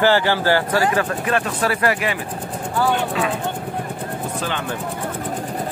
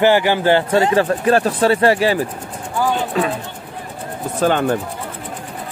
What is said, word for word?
فيها جامده، كده كده هتخسري فيها جامد. اه والله. بالصلاه على النبي.